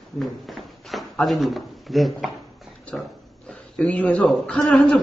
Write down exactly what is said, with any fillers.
네. 아드님. 네. 자, 여기 중에서 카드를 한 장